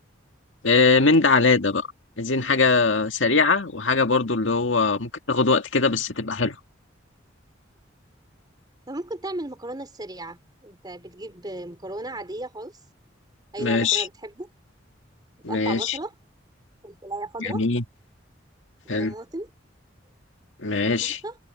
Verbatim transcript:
آه، من ده على ده بقى. عايزين حاجة سريعة، وحاجة برضو اللي هو ممكن تاخد وقت كده بس تبقى حلوة. طب ممكن تعمل المكرونة السريعة. انت بتجيب مكرونة عادية خالص، اي نوع مكرونة ماشي. بتحبه. بتقطع ماشي. بصلة، فلفلاية خضراء، جميل. حلو. طماطم، ماشي. شطة،